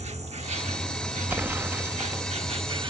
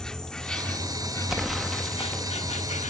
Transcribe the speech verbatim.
(no speech)